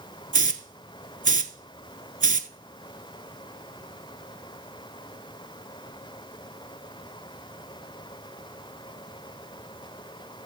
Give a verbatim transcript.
(no speech)